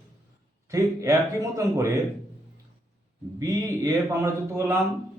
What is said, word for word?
ঠিক একই মতন করে বি এফ আমরা যুক্ত করলাম